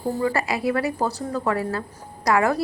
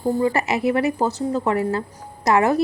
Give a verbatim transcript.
কুমড়োটা একেবারেই পছন্দ করেন না, তারাও